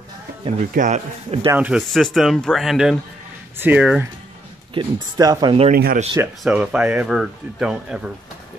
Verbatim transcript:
And we've got down to a system. Brandon is here getting stuff. I'm learning how to ship. So if I ever don't ever